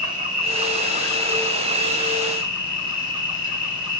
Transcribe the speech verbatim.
(no speech)